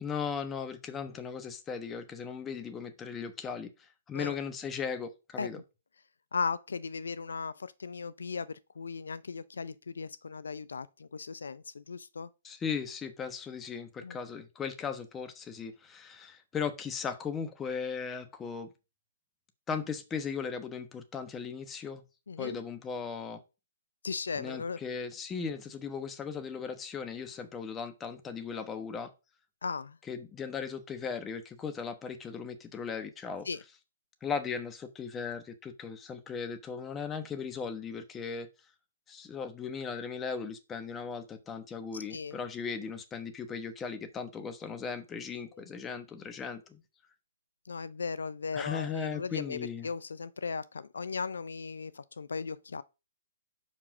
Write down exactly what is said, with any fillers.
No, no, perché tanto è una cosa estetica, perché se non vedi ti puoi mettere gli occhiali, a meno Ah, che non sei cieco, eh. capito? Ah, okay, devi avere una forte miopia per cui neanche gli occhiali più riescono ad aiutarti in questo senso, giusto? Sì, sì, penso di sì, in quel Mh. caso in quel caso forse sì. Però chissà, comunque ecco, tante spese io le reputo importanti all'inizio, poi Mh-mh. dopo un po' Ti scevono. neanche sì, nel senso tipo questa cosa dell'operazione, io ho sempre avuto tan tanta di quella paura, Ah, che di andare sotto i ferri, perché conta l'apparecchio te lo metti, te lo levi, ciao. sì. Là devi andà sotto i ferri e tutto, ho sempre detto: "Non è neanche per i soldi", perché so duemila, tremila € li spendi una volta e tanti auguri, Sì. però ci vedi, non spendi più per gli occhiali che tanto costano sempre cinque, seicento, trecento. No, è vero, è vero. Eh, Eh, eh, figurati a me perché quindi io sto sempre a cam ogni anno mi faccio un paio di occhia